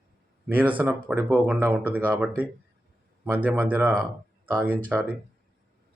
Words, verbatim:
నీరసన పడిపోకుండా ఉంటుంది కాబట్టి మధ్య మధ్యలో తాగించాలి.